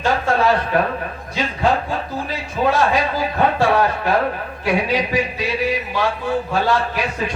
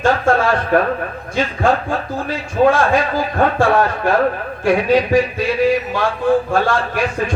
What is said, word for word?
तब तलाश कर, जिस घर को तूने छोड़ा है वो घर तलाश कर, कहने पे तेरे माँ को भला कैसे